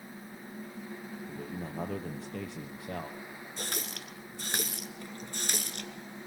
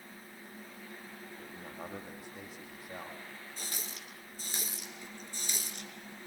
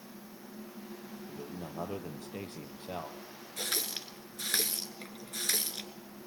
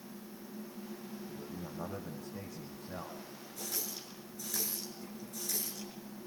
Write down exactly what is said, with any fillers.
None other than Stacy himself.